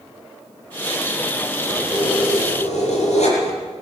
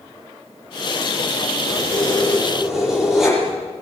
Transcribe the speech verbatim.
(no speech)